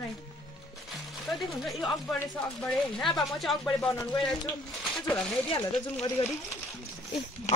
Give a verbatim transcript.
कति हुन्छ यो अकबरे छ अकबरे हैन अब म चाहिँ अकबरे बनाउन गइरहेको छु त्यो झोला ल्याइदिहाल्ला त जुम गरी गरी